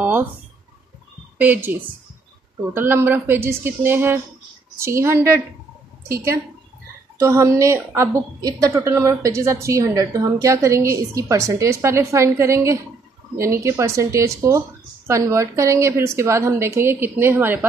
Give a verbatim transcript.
Of pages, total number of pages कितने हैं, three hundred. ठीक है, तो हमने अब book if the total number of pages are three hundred, तो हम क्या करेंगे, इसकी परसेंटेज पहले फाइंड करेंगे, यानी कि परसेंटेज को कन्वर्ट करेंगे, फिर उसके बाद हम देखेंगे कितने हमारे पास